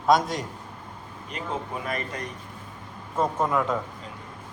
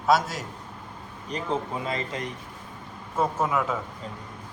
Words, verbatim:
ਹਾਂਜੀ ਇਹ ਕੋਕੋਨਾਈਟ ਹੈ ਜੀ। ਕੋਕੋਨਟ